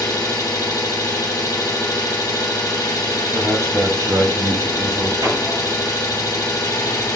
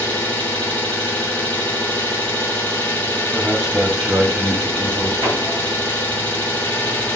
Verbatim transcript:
Perhaps that drive needs a diesel.